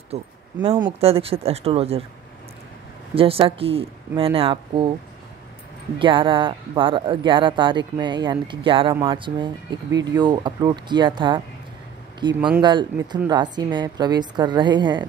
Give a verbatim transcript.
तो मैं हूं मुक्ता दीक्षित एस्ट्रोलॉजर। जैसा कि मैंने आपको ग्यारह बारह ग्यारह तारीख में यानी कि ग्यारह मार्च में एक वीडियो अपलोड किया था कि मंगल मिथुन राशि में प्रवेश कर रहे हैं,